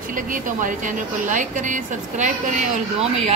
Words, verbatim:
अच्छी लगी तो हमारे चैनल को लाइक करें, सब्सक्राइब करें और दुआ में याद